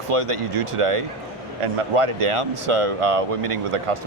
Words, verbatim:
flow that you do today and write it down. So uh, we're meeting with a customer